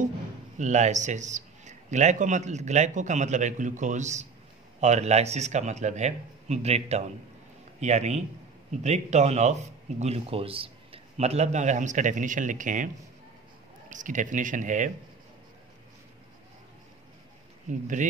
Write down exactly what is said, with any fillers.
Lysis. Glyco मतलब glyco का मतलब है ग्लूकोज और लाइसिस का मतलब है ब्रेक डाउन, यानी ब्रेक डाउन ऑफ ग्लूकोज। मतलब अगर हम इसका डेफिनेशन लिखें, इसकी डेफिनेशन है ब्रेक